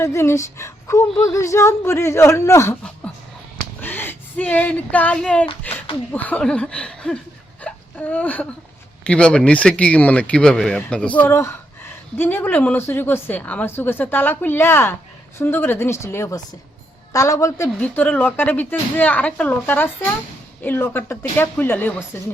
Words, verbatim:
জিনিস খুব সম্পদের জন্য সেন কানের কিভাবে নিচে কি মানে কিভাবে আপনার কাছে বড় দিনে বলে মনে চুরি করছে আমার চুকেছে তালা খুললা সুন্দর করে জিনিসটা লিয়ে বসছে তালা বলতে ভিতরে লকারের ভিতরে যে আরেকটা লকার আছে এই লকারটা থেকে খুললা লিয়ে বসছে।